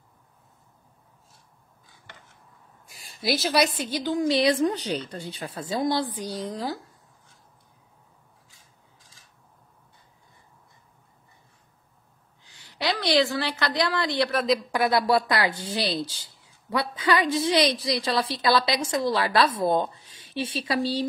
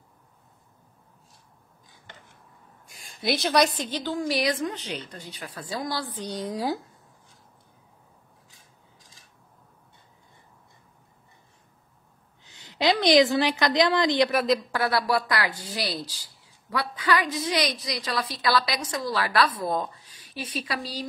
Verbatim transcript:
A gente vai seguir do mesmo jeito. A gente vai fazer um nozinho. É mesmo, né? Cadê a Maria pra, de, pra dar boa tarde, gente? Boa tarde, gente. Gente, ela, fica, ela pega o celular da avó e fica me